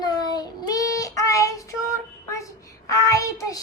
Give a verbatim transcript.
Me, I, short, I, the